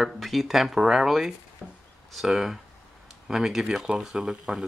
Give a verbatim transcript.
P temporarily. So let me give you a closer look on the